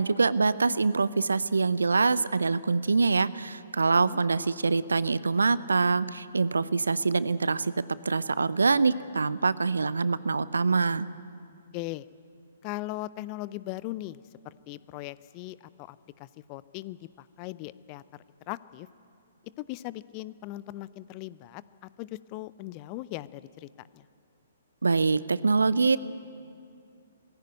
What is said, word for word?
Juga batas improvisasi yang jelas adalah kuncinya ya. Kalau fondasi ceritanya itu matang, improvisasi dan interaksi tetap terasa organik tanpa kehilangan makna utama. Oke, kalau teknologi baru nih seperti proyeksi atau aplikasi voting dipakai di teater interaktif, itu bisa bikin penonton makin terlibat atau justru menjauh ya dari ceritanya? Baik, teknologi